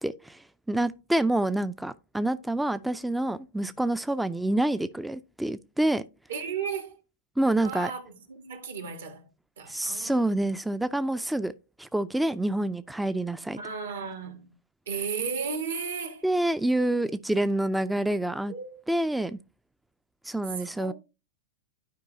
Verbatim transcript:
てなって、もうなんか、あなたは私の息子のそばにいないでくれって言って、ええもうなんか、ああー、はっきり言われちゃった。そうです、そう。だからもうすぐ飛行機で日本に帰りなさいあと。あ、うん。ええっていう一連の流れがあって、そうなんですよ。そう